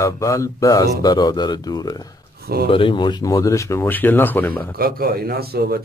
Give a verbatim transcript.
اول به از برادر دوره، برای مش... مادرش به مشکل نخوریم. کاکا اینا صحبت